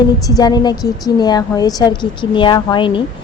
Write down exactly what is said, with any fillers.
নিচ্ছি, জানি না কি কি নেওয়া হয়েছে আর কি কি নেওয়া হয়নি।